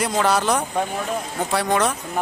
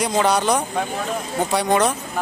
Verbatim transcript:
మూడు ఆరులో ముప్పై మూడు